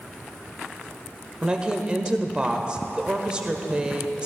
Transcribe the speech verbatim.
When I came into the box, the orchestra played